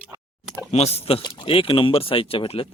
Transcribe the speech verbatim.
मस्त एक नंबर साईजच्या भेटल्यात.